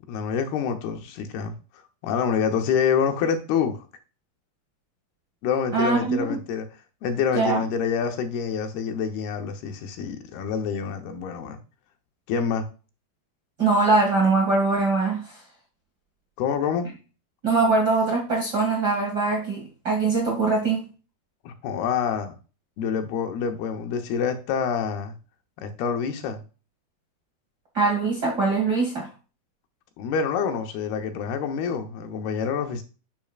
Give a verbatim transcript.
La novia es como tóxica. Bueno, la única tóxica que yo conozco eres tú. No, mentira, Ah, mentira, mentira. Mentira, mentira, ya. mentira. Ya sé quién, ya sé de quién habla. Sí, sí, sí. Hablan de Jonathan. Bueno, bueno. ¿Quién más? No, la verdad, no me acuerdo de más. ¿Cómo, cómo? No me acuerdo de otras personas, la verdad. Aquí, ¿a quién se te ocurre a ti? Joda, yo le puedo, le podemos decir a esta, a esta Luisa. A Luisa, ¿cuál es Luisa? Hombre, no la conoce, la que trabaja conmigo, la compañera de la oficina.